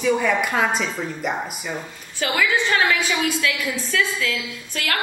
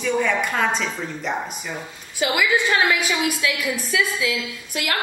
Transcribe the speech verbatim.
still have content for you guys. So, so we're just trying to make sure we stay consistent. So y'all